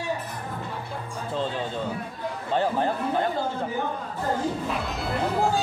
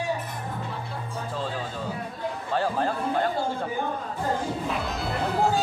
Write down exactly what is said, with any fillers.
저 저 저 마약 마약 마약 공부 잡고.